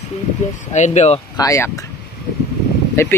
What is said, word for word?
Yes. Ayun ba oh, kayak.